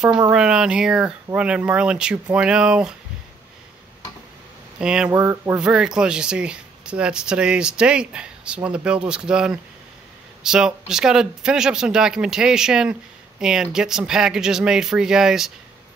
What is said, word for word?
firmware run on here, running Marlin two point oh, and we're we're very close. You see, so that's today's date. So when the build was done. So just got to finish up some documentation and get some packages made for you guys.